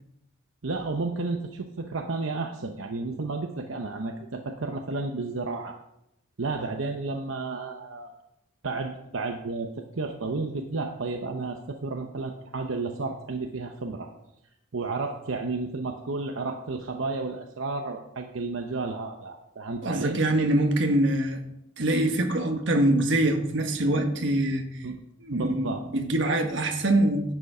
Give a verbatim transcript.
لأ، أو ممكن أنت تشوف فكرة ثانية أحسن، يعني مثل ما قُلت لك أنا، أنا كنت أفكّر مثلًا بالزراعة، لا بعدين لمّا بعد بعد تفكير طويل قُلت لأ، طيب أنا أستثمر مثلًا في الحاجة اللي صارت عندي فيها خبرة، وعرفت يعني مثل ما تقول عرفت الخبايا والأسرار حق المجال هذا، فهمت قصدك علي؟ يعني إن ممكن آه، تلاقي فكرة أكتر مجزية وفي نفس الوقت م م بالضبط. بتجيب عائد أحسن